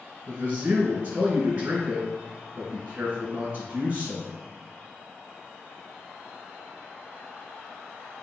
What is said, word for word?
The vizier will tell you to drink it, but be careful not to do so.